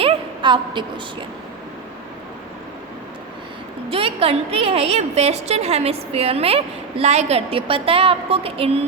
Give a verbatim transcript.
आपके क्वेश्चन। जो एक कंट्री है ये वेस्टर्न हेमिस्फीयर में लाई करती है। पता है आपको कि